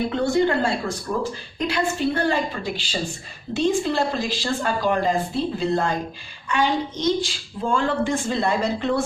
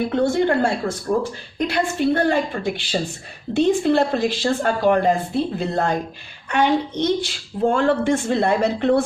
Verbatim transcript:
enclosed on microscopes, it has finger-like projections. These finger-like projections are called as the villi, and each wall of this villi, when closed